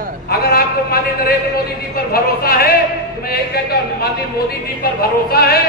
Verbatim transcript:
अगर आपको माननीय नरेंद्र मोदी जी पर भरोसा है तो मैं यही कहता हूँ, माननीय मोदी जी पर भरोसा है